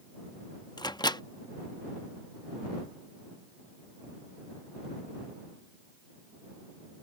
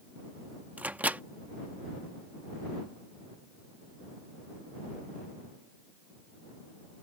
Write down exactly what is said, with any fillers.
(no speech)